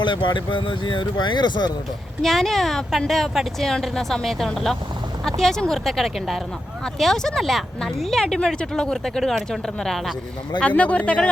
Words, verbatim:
ഞാൻ പണ്ട് പഠിച്ചുകൊണ്ടിരുന്ന സമയത്തുണ്ടല്ലോ അത്യാവശ്യം കുരുത്തക്കേടൊക്കെ ഉണ്ടായിരുന്നു. അത്യാവശ്യം നല്ല നല്ല അടിമഴിച്ചിട്ടുള്ള കുരുത്തക്കേട് കാണിച്ചുകൊണ്ടിരുന്ന ഒരാളാണ്. അന്ന് കുരുത്തക്കേട്